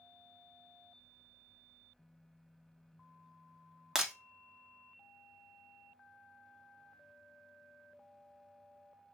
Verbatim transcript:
(no speech)